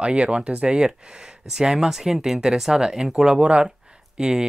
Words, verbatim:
ayer o antes de ayer, si hay más gente interesada en colaborar y